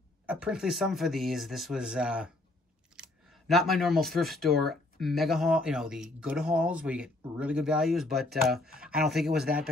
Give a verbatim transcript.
a princely sum for these. This was uh, not my normal thrift store mega haul, you know, the good hauls where you get really good values, but uh, I don't think it was that bad.